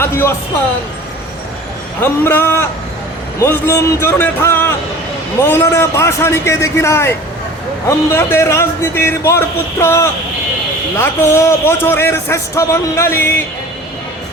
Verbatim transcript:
আদি ওসমান আমরা মজলুম জননেতা মৌলানা ভাসানীকে দেখি নাই। আমাদের রাজনীতির বরপুত্র লাখো বছরের শ্রেষ্ঠ বাঙালি